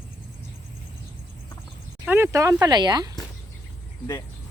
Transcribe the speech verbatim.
Ano to? Ang palaya? Hindi.